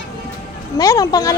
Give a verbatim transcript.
Meron pang